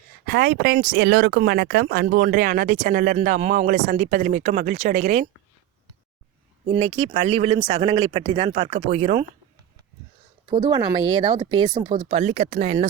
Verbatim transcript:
Hi friends, எல்லோருக்கும் வணக்கம். அன்பு ஒன்றே அனாதை சேனலிருந்து அம்மா உங்களை சந்திப்பதில் மிக்க மகிழ்ச்சி அடைகிறேன். இன்றைக்கி பள்ளி விழும் சகனங்களை பற்றி தான் பார்க்க போகிறோம். பொதுவாக நம்ம ஏதாவது பேசும்போது பள்ளி கத்துனா என்ன